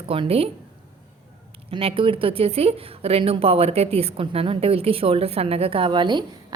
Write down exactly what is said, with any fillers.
చేసుకోండి. Neck width వచ్చేసి రెండు పావు వరకే తీసుకుంటున్నాను. అంటే వీళ్ళకి షోల్డర్స్ సన్నగా కావాలి,